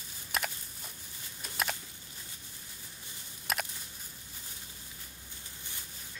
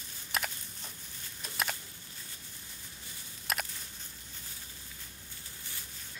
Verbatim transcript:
(no speech)